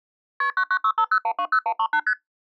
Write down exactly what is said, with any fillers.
(no speech)